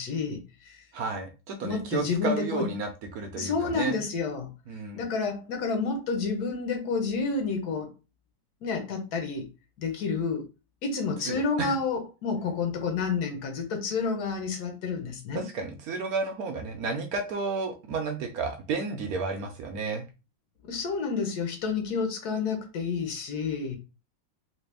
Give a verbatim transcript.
し、はい。ちょっとね、もっと気を使う自分でこようになってくるというそうなんでかね。すよ。うん。だからだからもっと自分でこう自由にこう、ね、立ったりできる、いつも通路側をもうここんとこ何年かずっと通路側に座ってるんですね。確かに通路側の方がね、何かと、ま、なんていうか、便利ではありますよね。そうなんですよ。人に気を使わなくていいし、